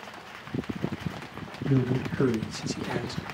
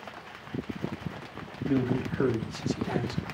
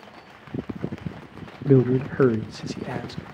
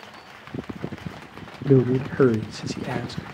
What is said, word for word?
No need hurry, Sissy asked.